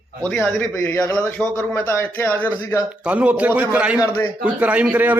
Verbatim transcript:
ਉਹਦੀ ਹਾਜ਼ਰੀ ਪਈ ਹੋਈ, ਅਗਲਾ ਤਾਂ ਸ਼ੋਅ ਕਰੂ ਮੈਂ ਤਾਂ ਇੱਥੇ ਹਾਜ਼ਰ ਸੀਗਾ, ਕੱਲ ਨੂੰ ਉੱਥੇ ਕੋਈ ਕ੍ਰਾਈਮ ਕੋਈ ਕ੍ਰਾਈਮ ਕਰਿਆ